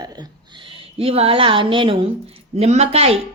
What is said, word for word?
ఇవాళ నేను నిమ్మకాయ